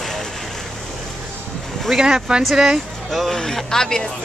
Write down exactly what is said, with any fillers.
Are we gonna have fun today? Oh, yeah. Obviously.